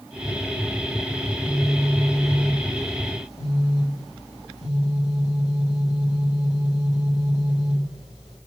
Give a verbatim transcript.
(no speech)